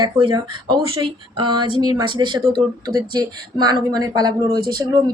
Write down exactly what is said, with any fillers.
এক হয়ে যা। অবশ্যই ঝিমির মাসিদের সাথেও তোর তোদের যে মান অভিমানের পালাগুলো রয়েছে সেগুলো